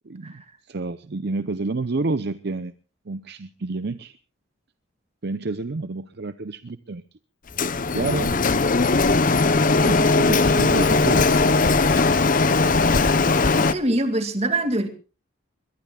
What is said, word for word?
Sağ ol. Yemek hazırlamak zor olacak yani. on kişilik bir yemek. Ben hiç hazırlamadım. O kadar arkadaşım yok demek ki. Yani Değil mi? Yılbaşında ben de öyle